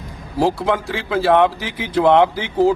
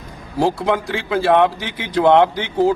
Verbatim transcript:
ਮੁੱਖ ਮੰਤਰੀ ਪੰਜਾਬ ਦੀ ਕੀ ਜਵਾਬ ਦੀ ਕੋਰਟ